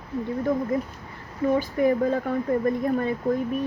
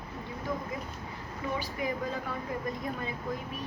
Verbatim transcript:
ये भी तो हो गए। नोट्स पेएबल, अकाउंट पेएबल, ये हमारे कोई भी